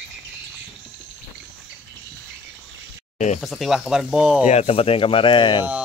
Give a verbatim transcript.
Seperti wah kemarin bos. Iya, tempat yang kemarin. Ya.